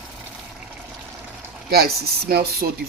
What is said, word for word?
Guys, it smells so divine.